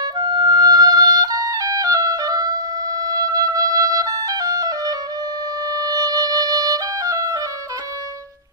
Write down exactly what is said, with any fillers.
(no speech)